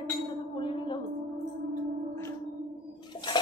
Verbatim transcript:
করে নিলেও